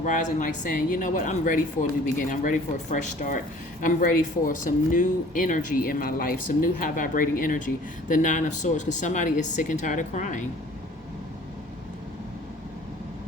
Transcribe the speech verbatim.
Rising, like saying, you know what, I'm ready for a new beginning. I'm ready for a fresh start. I'm ready for some new energy in my life, some new high vibrating energy. The Nine of Swords, because somebody is sick and tired of crying.